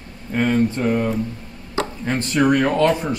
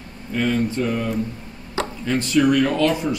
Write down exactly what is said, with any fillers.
and um, and Syria offers